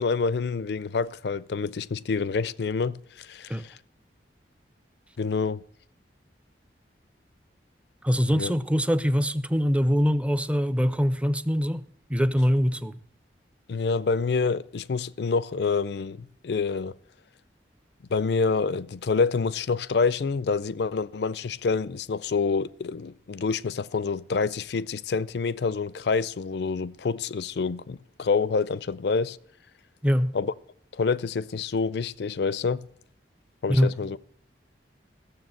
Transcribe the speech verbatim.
nur einmal hin wegen Hack halt, damit ich nicht deren Recht nehme. Ja. Genau. Hast du sonst Ja. noch großartig was zu tun an der Wohnung, außer Balkon pflanzen und so? Ihr seid ja neu umgezogen. Ja, bei mir, ich muss noch, ähm, äh, bei mir, äh, die Toilette muss ich noch streichen. Da sieht man an manchen Stellen ist noch so ähm, ein Durchmesser von so dreißig, vierzig Zentimeter, so ein Kreis, so, wo so, so Putz ist, so g- grau halt anstatt weiß. Ja, Aber Toilette ist jetzt nicht so wichtig, weißt du? Habe ich ja. erstmal so.